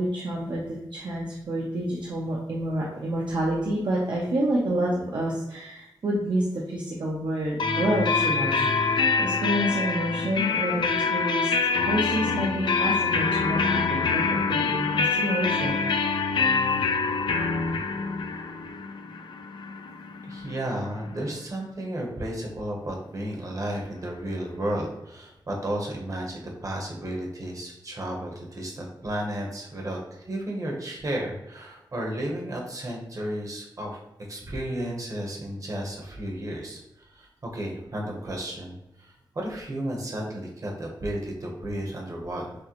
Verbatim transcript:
trumpet the chance for digital mo- immora- immortality, but I feel like a lot of us would miss the physical world, world too much. Experiencing emotion, whether through voices, might be impossible to replicate perfectly in a simulation. Yeah, there's something irreplaceable about being alive in the real world, but also imagine the possibilities: travel to distant planets without leaving your chair, or living out centuries of experiences in just a few years. Okay, random question. What if humans suddenly got the ability to breathe underwater?